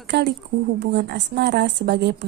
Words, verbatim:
sekaligus hubungan asmara sebagai